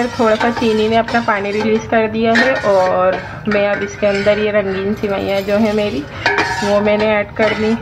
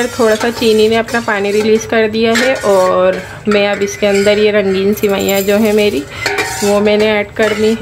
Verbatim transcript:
थोड़ा सा चीनी ने अपना पानी रिलीज़ कर दिया है और मैं अब इसके अंदर ये रंगीन सेवइयाँ जो है मेरी वो मैंने ऐड करनी है।